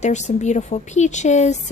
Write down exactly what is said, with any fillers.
There's some beautiful peaches.